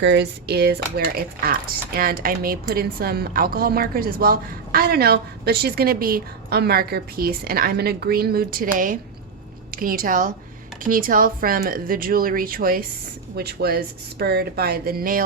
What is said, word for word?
markers is where it's at, and I may put in some alcohol markers as well. I don't know, but she's gonna be a marker piece, and I'm in a green mood today. Can you tell? Can you tell from the jewelry choice, which was spurred by the nail